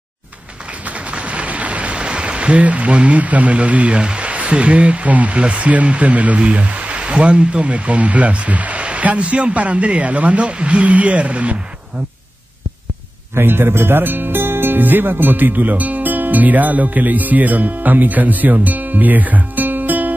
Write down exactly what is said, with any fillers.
Qué bonita melodía, sí. Qué complaciente melodía. Cuánto me complace. Canción para Andrea, lo mandó Guillermo. A interpretar, lleva como título: mirá lo que le hicieron a mi canción vieja.